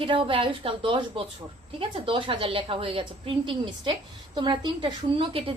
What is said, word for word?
এটা হবে আয়ুষ্কাল দশ বছর, ঠিক আছে, দশ হাজার লেখা হয়ে গেছে, প্রিন্টিং মিস্টেক। তোমরা তিনটা শূন্য কেটে